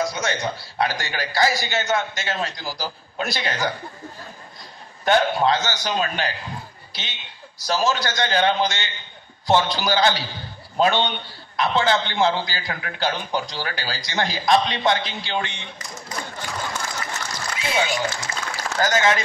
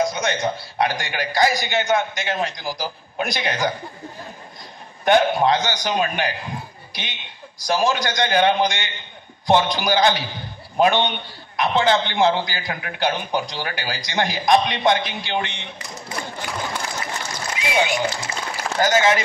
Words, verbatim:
जायचा आणि तिकडे काय शिकायचा ते काही माहिती नव्हतं, पण शिकायचा. तर माझं असं म्हणणं आहे की समोरच्याच्या घरामध्ये फॉर्च्युनर आली म्हणून आपण आपली मारुती एट हंड्रेड काढून फॉर्च्युनर ठेवायची नाही. आपली पार्किंग केवढी, त्या गाडी